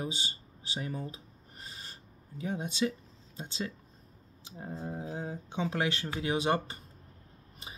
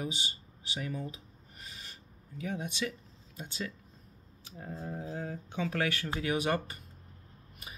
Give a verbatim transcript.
Same old. And yeah, that's it. That's it. Uh, compilation videos up.